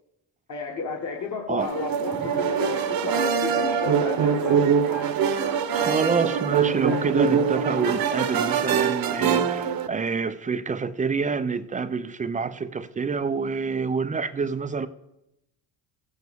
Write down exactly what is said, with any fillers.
هيعجب هتعجبك خلاص ماشي. لو كده نتفق ونتقابل مثلا في الكافيتيريا، نتقابل في ميعاد في الكافيتيريا ونحجز مثلا